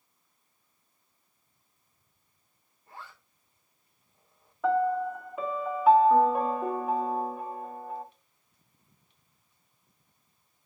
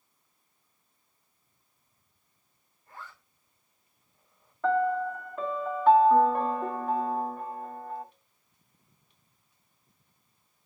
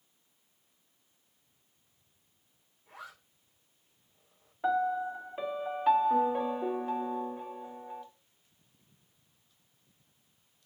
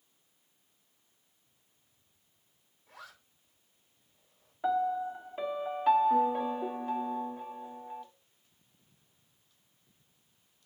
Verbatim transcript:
(no speech)